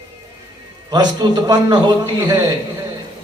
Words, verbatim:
वस्तु उत्पन्न होती है